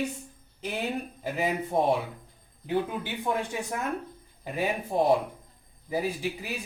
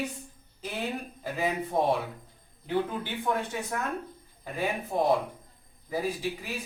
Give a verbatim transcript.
in rainfall. Due to deforestation, rainfall, there is decrease